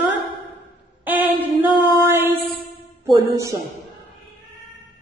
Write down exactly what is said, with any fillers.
and noise pollution.